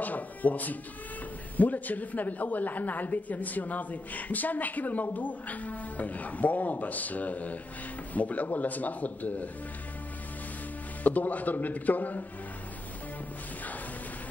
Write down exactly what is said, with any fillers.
وبسيط. مو لتشرفنا بالاول اللي عنا على البيت يا مسيو ناظم مشان نحكي بالموضوع. بون بس مو بالاول لازم اخذ الضوء الاخضر من الدكتوره.